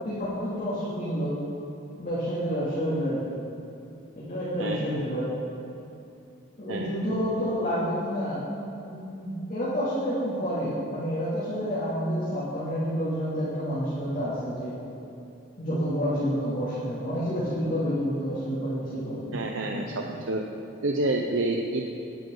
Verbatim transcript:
আপনি তো অবশ্য বিনিয়োগ ব্যবসায়ীরা ব্যবসা করে যাবে। এটাও একটা হুম, বিষয় হতে পারে। তবে হুম, যুদ্ধ তো লাগবে কিনা? উম এরা তো আসলে এরকম করেই। মানে এরা তো আসলে আমাদের সাবকন্টিনেন্টের লোকজনের তো একটা মানসিকতা আছে যে, যত বড় ইচ্ছা তত বড় সিদ্ধান্ত। অনেকেই তো ঠিকই করবে কিন্তু আসলে পরে মিছিল করবে। হ্যাঁ, হ্যাঁ, হ্যাঁ, সবকিছু ওই যে এই ঈদ